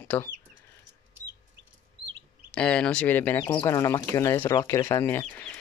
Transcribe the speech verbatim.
Eh, non si vede bene. Comunque hanno una macchiona dietro l'occhio le femmine.